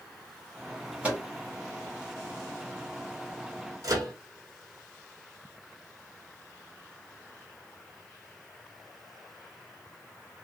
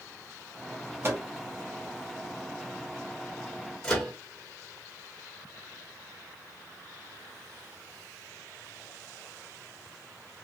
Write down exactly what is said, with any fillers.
(no speech)